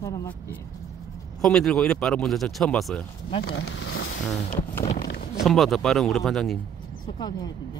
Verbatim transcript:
사람 맞지? 호미 들고 이래 빠른 분들 저 처음 봤어요. 맞아. 어. 손보다 더 빠른 우리 반장님. 스카우트 해야 된대.